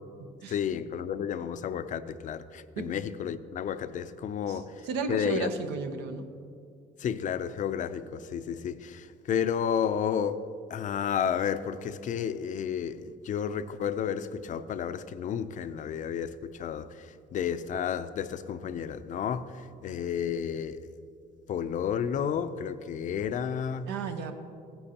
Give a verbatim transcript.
Sí, en Colombia lo llamamos aguacate, claro. En México lo llaman aguacate, es como Será que algo de allá. geográfico, yo creo, ¿no? Sí, claro, es geográfico, sí, sí, sí. Pero, ah, a ver, porque es que eh, yo recuerdo haber escuchado palabras que nunca en la vida había escuchado de estas, de estas compañeras, ¿no? Eh, pololo, creo que era. Ah, ya.